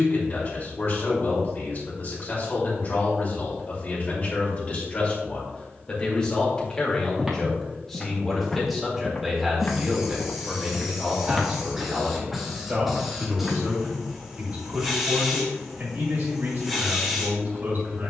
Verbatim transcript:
Duke and Duchess were so well pleased with the successful and droll result of the adventure of the Distressed One, that they resolved to carry on the joke, seeing what a fit subject they had to deal with for making it all pass for reality. Stop, the door was opened, he was pushed towards it, and even as he reached the ground, the door was closed around